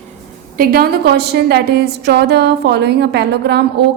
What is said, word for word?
Take down the question, that is, draw the following a parallelogram O